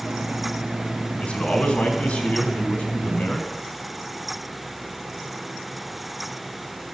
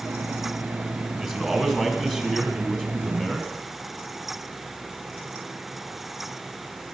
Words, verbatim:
Is it always like this here in Richmond, America?